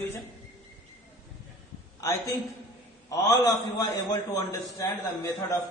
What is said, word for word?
revision? I think all of you are able to understand the method of